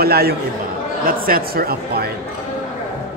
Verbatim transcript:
Wala yung iba. That sets her apart.